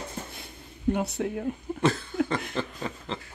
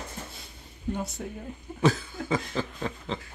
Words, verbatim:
No sé yo.